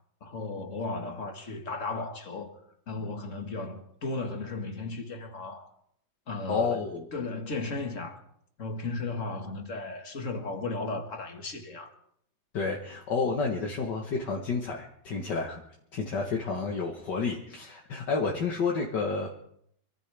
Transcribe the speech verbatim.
然后偶尔的话去打打网球。那么我可能比较多的可能是每天去健身房，呃，哦。锻炼健身一下。然后平时的话，可能在宿舍的话，无聊了打打游戏这样。对，哦，那你的生活非常精彩，听起来很听起来非常有活力。哎，我听说这个